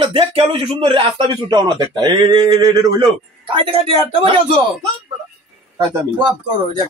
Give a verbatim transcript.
দেখ কেলো সুন্দর রাস্তা বি ছুটাও না দেখটা এই হইলো কাইতে কাইতে আটটা বাজাছো কাইতে আমি ওয়াপ করো দেখ